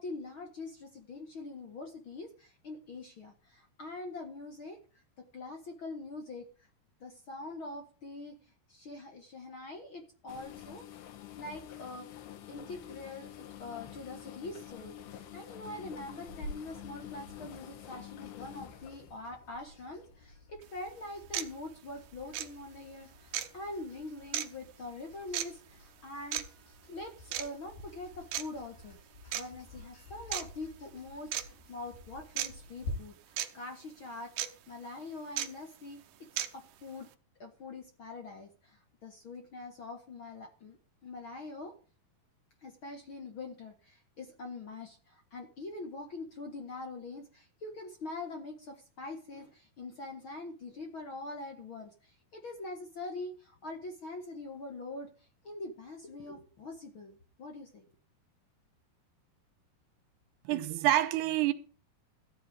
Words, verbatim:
the largest residential universities in Asia. And the music, the classical music, the sound of the sheh- shehnai, it's also like uh, integral uh, to the city's soul. And you know, I remember attending a small classical music session at one of the a- ashrams. It felt like the notes were floating on the air and mingling with the river mist. And let's uh, not forget the food also. Varanasi has some of the fo- most mouth-watering street food. Kashi chaat, malayo, and lassi. It's a food, a food is paradise. The sweetness of mala- m- malayo, especially in winter, is unmatched. And even walking through the narrow lanes, you can smell the mix of spices, incense, and the river all at once. It is necessary, or it is sensory overload in the best way of possible. What do you say? Exactly.